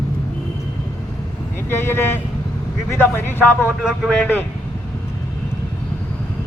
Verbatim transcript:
ഇന്ത്യയിലെ വിവിധ പരീക്ഷാ ബോർഡുകൾക്ക് വേണ്ടി